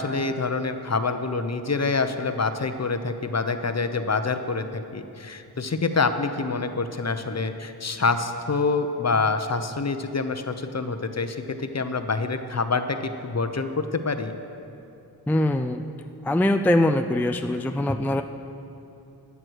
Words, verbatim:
আসলে এই ধরনের খাবারগুলো নিজেরাই আসলে বাছাই করে থাকি বা দেখা যায় যে বাজার করে থাকি। তো সেক্ষেত্রে আপনি কি মনে করছেন আসলে স্বাস্থ্য বা স্বাস্থ্য নিয়ে যদি আমরা সচেতন হতে চাই, সেক্ষেত্রে কি আমরা বাহিরের খাবারটাকে একটু বর্জন করতে পারি? হুম, আমিও তাই মনে করি আসলে যখন আপনারা